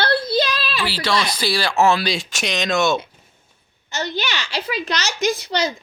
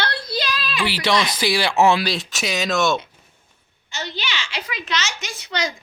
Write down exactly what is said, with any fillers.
Oh, yeah! We don't say that on this channel. Oh, yeah. I forgot this was